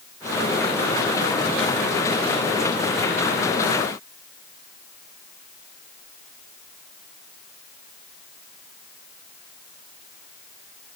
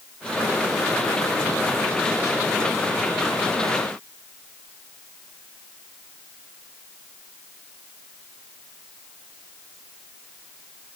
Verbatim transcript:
(no speech)